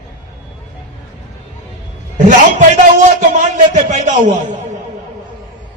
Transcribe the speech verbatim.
राम पैदा हुआ तो मान लेते पैदा हुआ,